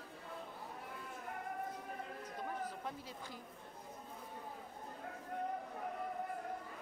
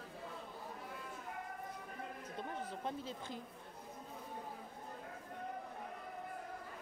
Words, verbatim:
C'est dommage, ils n'ont pas mis les prix.